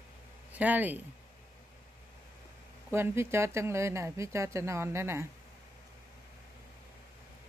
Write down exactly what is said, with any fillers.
ชาลีกวนพี่จอร์จจังเลยนะพี่จอร์จจะนอนแล้วนะ